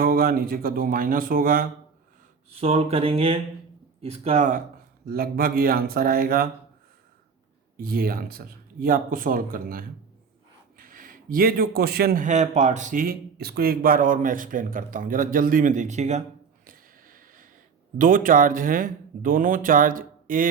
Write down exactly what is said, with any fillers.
होगा, नीचे का दो माइनस होगा। सॉल्व करेंगे, इसका लगभग ये आंसर आएगा, ये आंसर, ये आपको सॉल्व करना है। ये जो क्वेश्चन है पार्ट सी, इसको एक बार और मैं एक्सप्लेन करता हूँ, ज़रा जल्दी में देखिएगा। दो चार्ज हैं, दोनों चार्ज ए